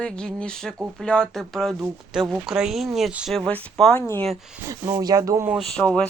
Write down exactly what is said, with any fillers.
вигідніше купляти продукти в Україні чи в Іспанії? Ну, я думаю, що в